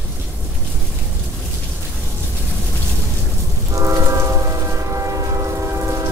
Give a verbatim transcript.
(no speech)